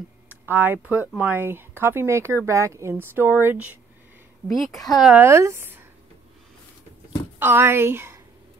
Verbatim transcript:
I put my coffee maker back in storage because I